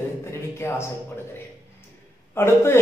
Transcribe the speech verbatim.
தெரிவிக்க ஆசைப்படுகிறேன். அடுத்து